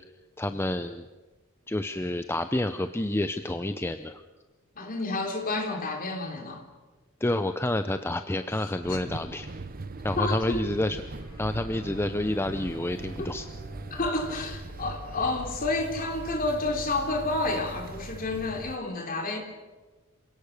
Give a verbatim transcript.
他们就是答辩和毕业是同一天的。啊，那你还要去观赏答辩吗？难道？对啊，我看了他答辩，看了很多人答辩，然后他们一直在说，然后他们一直在说意大利语，我也听不懂。哦哦，所以他们更多就像汇报一样，而不是真正，因为我们的答辩